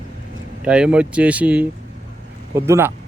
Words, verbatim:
time వచ్చేసి పొద్దున